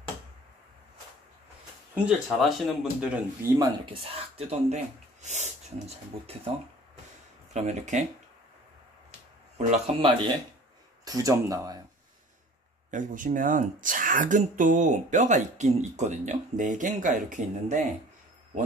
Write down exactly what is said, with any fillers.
손질 잘 하시는 분들은 위만 이렇게 싹 뜨던데 저는 잘 못해서. 그러면 이렇게 볼락 한 마리에 두 점 나와요. 여기 보시면 작은 또 뼈가 있긴 있거든요. 네 개인가 이렇게 있는데